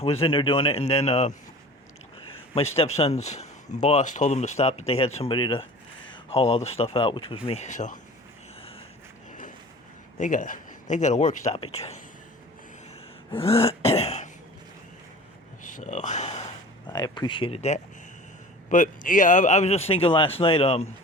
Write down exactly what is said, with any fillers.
was in there doing it, and then uh, my stepson's boss told them to stop, that they had somebody to haul all the stuff out, which was me. So they got they got a work stoppage. So I appreciated that. But yeah, I, I was just thinking last night, um